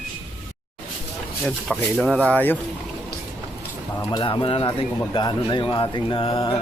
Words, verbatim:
Yan, pakilo na tayo para malaman na natin kung magkano na yung ating na